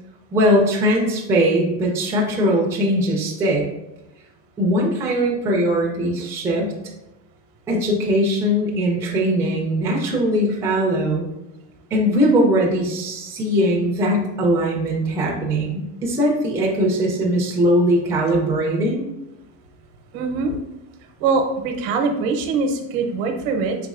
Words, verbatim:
Well, trends fade, but structural changes stick. When hiring priorities shift, education and training naturally follow, and we're already seeing that alignment happening. It's like the ecosystem is slowly calibrating. Mm-hmm. Well, recalibration is a good word for it.